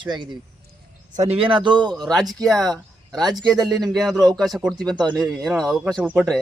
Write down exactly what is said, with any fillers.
ಆಗಿದ್ದೀವಿ. ಸರ್ ನೀವೇನಾದರೂ ರಾಜಕೀಯ ರಾಜಕೀಯದಲ್ಲಿ ನಿಮ್ಗೆ ಏನಾದರೂ ಅವಕಾಶ ಕೊಡ್ತೀವಿ ಅಂತ ಏನೋ ಅವಕಾಶಗಳು ಕೊಟ್ಟರೆ